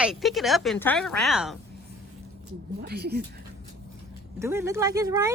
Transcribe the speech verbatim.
right, pick it up and turn around. What? Do it look like it's right?